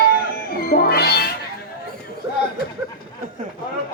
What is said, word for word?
(no speech)